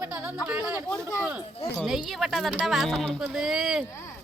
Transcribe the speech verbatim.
நெய் பட்டாதான் வாசம் கொடுக்குது.